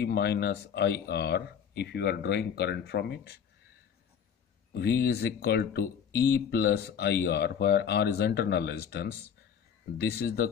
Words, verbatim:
minus I R, if you are drawing current from it, V is equal to E plus I R, where R is internal resistance. This is the